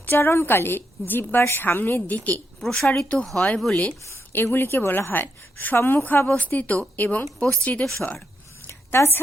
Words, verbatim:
উচ্চারণকালে জিহ্বার সামনের দিকে প্রসারিত হয় বলে এগুলিকে বলা হয় সম্মুখাবস্থিত এবং প্রসৃত স্বর। তাছাড়া